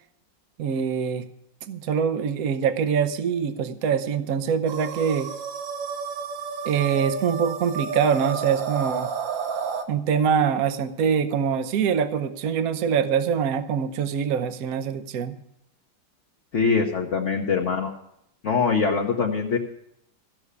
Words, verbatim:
Eh, solo eh, ya quería así y cositas así. Entonces, es verdad que eh, es como un poco complicado, ¿no? O sea, es como un tema bastante, como, sí, de la corrupción, yo no sé, la verdad se maneja con muchos hilos así en la selección. Sí, exactamente, hermano. No, y hablando también de,